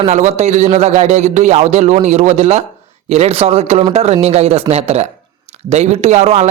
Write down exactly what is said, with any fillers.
ನಲವತ್ತೈದು ದಿನದ ಗಾಡಿಯಾಗಿದ್ದು ಯಾವುದೇ ಲೋನ್ ಇರುವುದಿಲ್ಲ. ಎರಡು ಸಾವಿರದ ಕಿಲೋಮೀಟರ್ ರನ್ನಿಂಗ್ ಆಗಿದೆ ಸ್ನೇಹಿತರೆ. ದಯವಿಟ್ಟು ಯಾರು ಆನ್ಲೈನ್